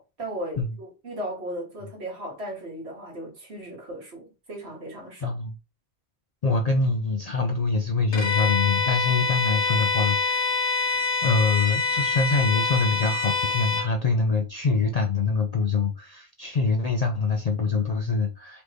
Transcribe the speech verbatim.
但我嗯就遇到过的做的特别好淡水鱼的话，就屈指可数，非常非常少。哦，我跟你差不多，也是味觉比较灵敏，但是一般来说的话，呃，做酸菜鱼做的比较好的店，它对那个去鱼胆的那个步骤、去鱼内脏的那些步骤都是